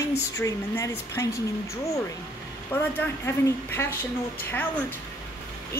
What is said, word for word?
mainstream, and that is painting and drawing, but I don't have any passion or talent